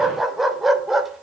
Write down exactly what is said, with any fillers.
(no speech)